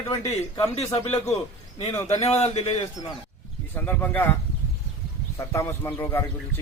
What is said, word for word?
Committee సభ్యులకు నేను ధన్యవాదాలు తెలియజేస్తున్నాను. ఈ సందర్భంగా సర్ థామస్ మన్రో గారి గురించి